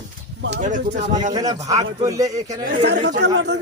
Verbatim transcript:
ভাগ করলে এখানে